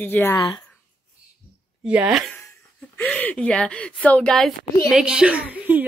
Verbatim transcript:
Yeah. Yeah. Yeah. So guys, yeah, make yeah, sure. Yeah.